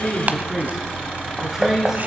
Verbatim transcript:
Please decrease. The trees